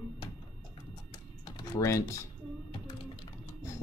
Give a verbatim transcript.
print